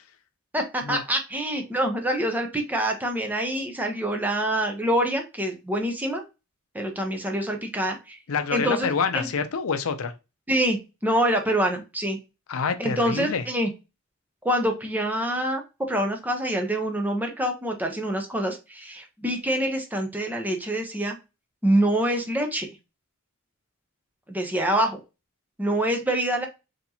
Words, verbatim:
No. No, salió salpicada. También ahí salió la Gloria, que es buenísima, pero también salió salpicada. La Gloria es la Entonces, peruana, en- ¿cierto? ¿O es otra? sí, no, era peruana, sí. Ay, Entonces, terrible. eh, cuando fui a comprar unas cosas ahí al de uno, no un mercado como tal, sino unas cosas, vi que en el estante de la leche decía, no es leche, decía abajo, no es bebida láctea.